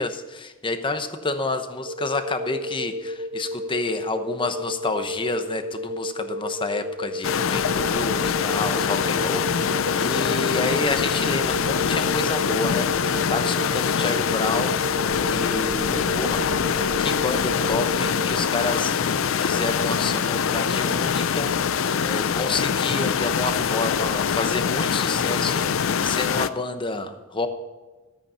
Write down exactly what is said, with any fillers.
E aí tava escutando umas músicas, acabei que escutei algumas nostalgias, né? Tudo música da nossa época de juventude e tal, rock and roll. E aí a gente lembra como tinha coisa boa, né? Tava escutando o Charlie Brown e, porra, que banda top, que os caras fizeram uma sonoridade única, eh, conseguiam de alguma forma fazer muito sucesso, sendo uma banda rock